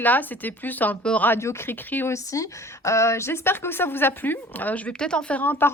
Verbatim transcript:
Là, c'était plus un peu radio cri-cri aussi. Euh, J'espère que ça vous a plu. Euh, je vais peut-être en faire un par